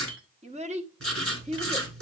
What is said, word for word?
You ready? Here we go.